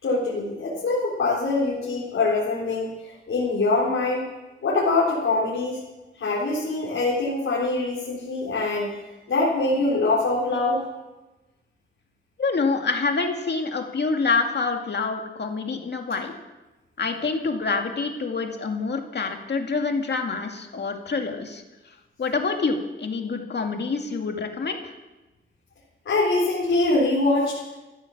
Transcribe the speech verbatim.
Totally. It's like a puzzle you keep uh, resembling in your mind. What about the comedies? Have you seen anything funny recently and that made you laugh out loud? You know, I haven't seen a pure laugh out loud comedy in a while. I tend to gravitate towards a more character driven dramas or thrillers. What about you? Any good comedies you would recommend? I recently rewatched